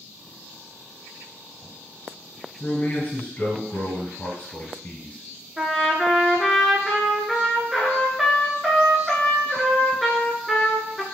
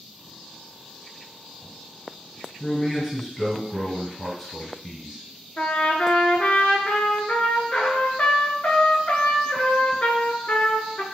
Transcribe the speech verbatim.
Romances don't grow in hearts like these.